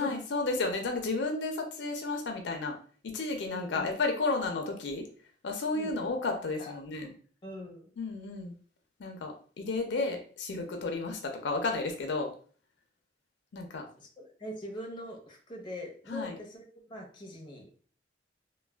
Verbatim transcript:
はい、そうですよね。なんか自分で撮影しましたみたいな。一時期なんか、やっぱりコロナの時はそういうの多かったですもんね。うん。うんうん。なんか、家で私服撮りましたとかわかんないですけど、なんか、そうだね、自分の服で、もはい。うで、それをまあ記事に